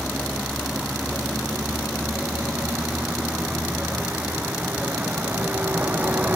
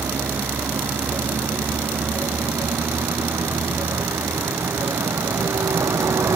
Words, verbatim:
(no speech)